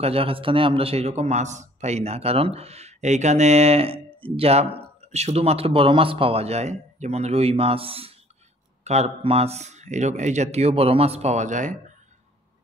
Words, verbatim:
কাজাখস্তানে আমরা সেই রকম মাছ পাই না, কারণ এইখানে যা শুধুমাত্র বড় মাছ পাওয়া যায়, যেমন রুই মাছ, কার্প মাছ, এরকম এই জাতীয় বড় মাছ পাওয়া যায়।